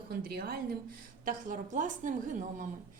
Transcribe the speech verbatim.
мітохондріальним та хлоропластним геномами.